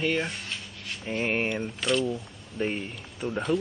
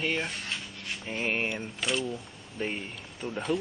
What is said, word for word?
here and through the through the hoop.